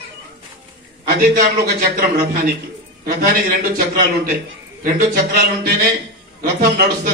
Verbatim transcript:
అధికారులు ఒక చక్రం రథానికి, రథానికి రెండు చక్రాలు ఉంటాయి. రెండు చక్రాలు ఉంటేనే రథం నడుస్తుంది.